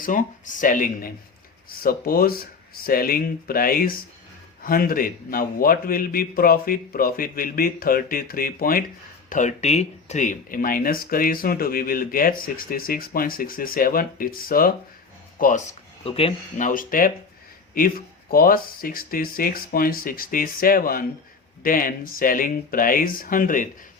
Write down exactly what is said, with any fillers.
શું સેલિંગ ને. Suppose selling price hundred. Now what will be profit? Profit will be thirty three point thirty three. A minus કરીશું તો we will get sixty six point sixty seven. It's a cost. Okay, now step if cost sixty-six point six seven then selling price one hundred.